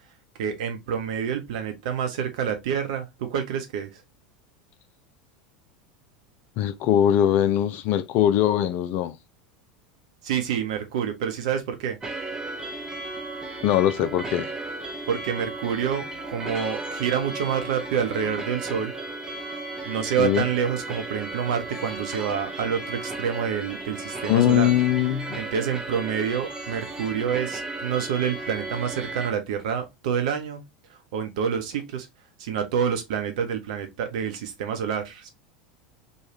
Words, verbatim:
que en promedio el planeta más cerca a la Tierra, ¿tú cuál crees que es? Mercurio, Venus, Mercurio, Venus, no. Sí, sí, Mercurio, pero ¿sí sabes por qué? No lo sé por qué. Porque Mercurio, como gira mucho más rápido alrededor del Sol, no se va Sí. tan lejos como por ejemplo Marte cuando se va al otro extremo del, del sistema solar. Mm, Entonces en promedio Mercurio es no solo el planeta más cercano a la Tierra todo el año o en todos los ciclos, sino a todos los planetas del planeta del sistema solar.